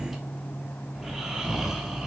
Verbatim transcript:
(no speech)